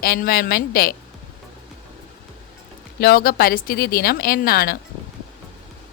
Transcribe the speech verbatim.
Environment day? ലോക പരിസ്ഥിതി ദിനം എന്നാണ്?